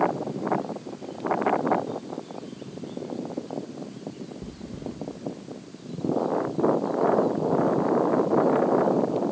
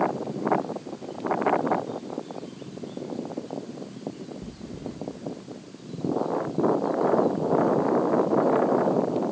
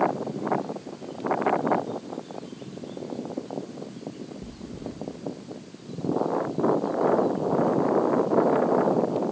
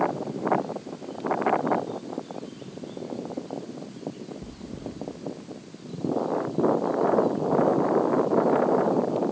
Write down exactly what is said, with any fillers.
(no speech)